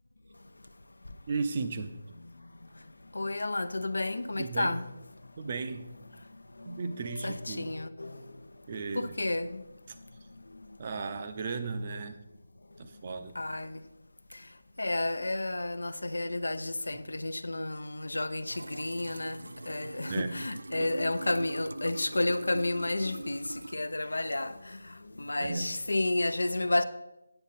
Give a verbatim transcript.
E aí, Cíntia? Oi, Alan, tudo bem? Como é Tudo que bem? tá? Tudo bem. Bem triste aqui. Certinho. Por porque quê? a grana, né? Tá foda. Ai, é, é a nossa realidade de sempre. A gente não joga em tigrinho, né? É, É, é, é um caminho, a gente escolheu o caminho mais difícil, que é trabalhar. Mas é. sim, às vezes me bate.